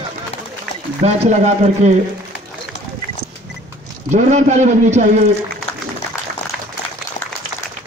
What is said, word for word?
Batch लगा करके जोरदार ताली बजनी चाहिए।